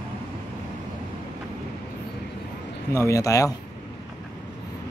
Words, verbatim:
Ngồi nhà tẹo.